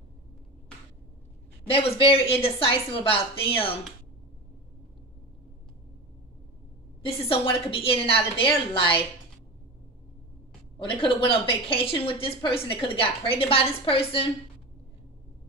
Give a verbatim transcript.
They was very indecisive about them. This is someone that could be in and out of their life. Or they could have went on vacation with this person. They could have got pregnant by this person.